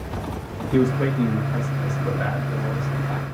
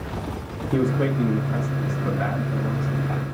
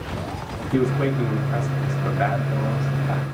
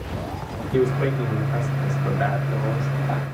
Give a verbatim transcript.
He was making customers for that the most of the time.